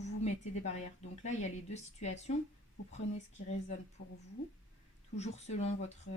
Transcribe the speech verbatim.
vous mettez des barrières. Donc là, il y a les deux situations. Vous prenez ce qui résonne pour vous, toujours selon votre